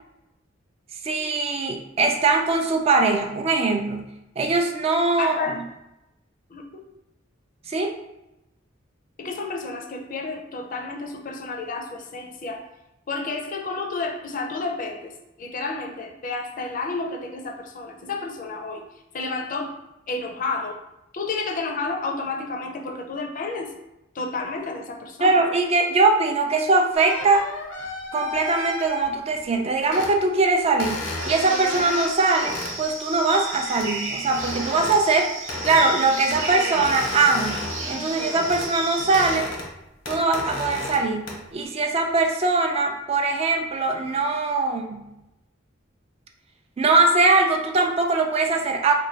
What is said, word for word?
si están con su pareja. Un ejemplo, ellos no, Hasta, ¿sí? es que son personas que pierden totalmente su personalidad, su esencia, porque es que como tú, de- o sea, tú dependes literalmente de hasta el ánimo que tenga esa persona. Si esa persona hoy se levantó enojado, tú tienes que estar enojado automáticamente porque tú dependes totalmente de esa persona. Claro, y que yo opino que eso afecta completamente cómo tú te sientes. Digamos que tú quieres salir y esa persona no sale, pues tú no vas a salir. O sea, porque tú vas a hacer, claro, lo que esa persona ama. Entonces, si esa persona no sale, tú no vas a poder salir. Y si esa persona, por ejemplo, no, no hace algo, tú tampoco lo puedes hacer.